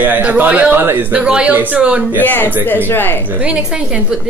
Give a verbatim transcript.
Yeah, the royal, toilet, toilet is the, the royal place. Throne. Yes, yes, exactly, that's right. Exactly. Maybe next time you can put this